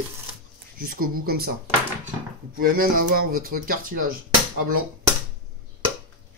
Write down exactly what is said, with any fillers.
jusqu'au bout comme ça. Vous pouvez même avoir votre cartilage à blanc.